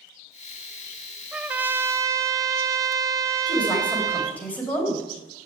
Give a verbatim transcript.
He was like some comfortesse of old.